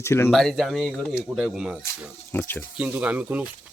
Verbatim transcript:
ছিলেন বাড়িতে আমি এই ঘরে এই কোটায় ঘুমাচ্ছিলাম। আচ্ছা, কিন্তু আমি কোনো